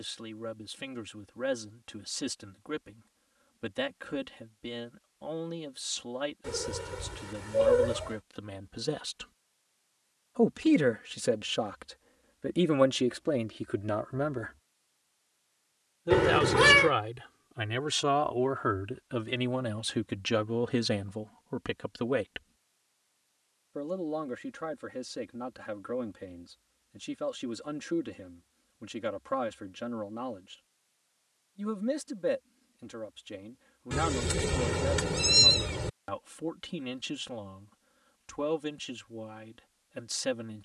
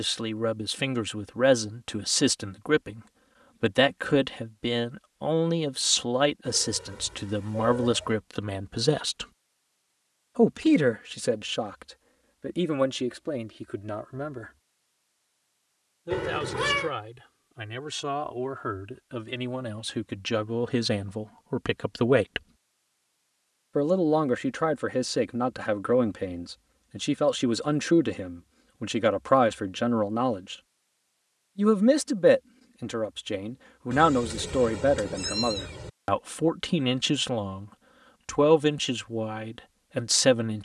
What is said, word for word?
rub his fingers with resin to assist in the gripping, but that could have been only of slight assistance to the marvelous grip the man possessed. "Oh, Peter," she said, shocked, but even when she explained, he could not remember. Though thousands tried, I never saw or heard of anyone else who could juggle his anvil or pick up the weight. For a little longer she tried for his sake not to have growing pains, and she felt she was untrue to him when she got a prize for general knowledge. "You have missed a bit," interrupts Jane, who now knows the story better than her mother. About fourteen inches long, twelve inches wide, and seven inches